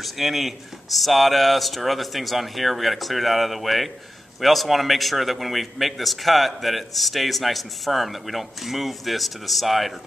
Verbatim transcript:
there's any sawdust or other things on here, we got to clear that out of the way. We also want to make sure that when we make this cut that it stays nice and firm, that we don't move this to the side or